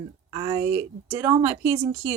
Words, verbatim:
I did all my P's and Q's